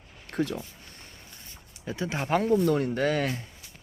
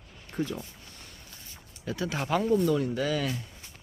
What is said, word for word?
그죠? 여튼 다 방법론인데